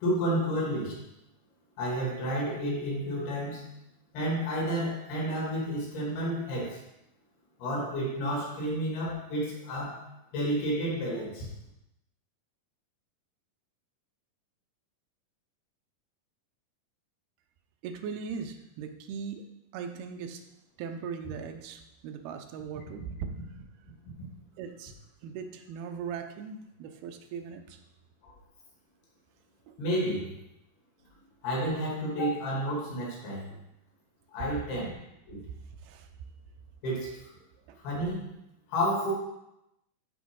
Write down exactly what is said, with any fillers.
to conquer list. I have tried it in few times and either end up with scrambled eggs or it not creamy enough. It's a delicate balance. It really is. The key, I think, is tempering the eggs with the pasta water. It's a bit nerve wracking the first few minutes. Maybe I will have to take a notes next time. I tend it. It's funny how food